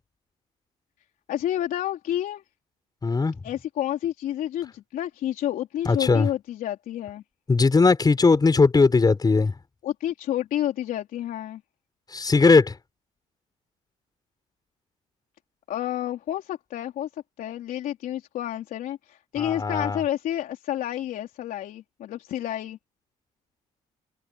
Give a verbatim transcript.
अच्छा ये बताओ कि हाँ। ऐसी कौन सी चीज है जो जितना खींचो उतनी अच्छा। छोटी होती जाती है। जितना खींचो उतनी छोटी होती जाती है। उतनी छोटी होती जाती है, हाँ। सिगरेट। अ, हो सकता है, हो सकता है, ले लेती हूँ इसको आंसर में। लेकिन इसका आंसर हाँ। वैसे सलाई है, सलाई मतलब सिलाई।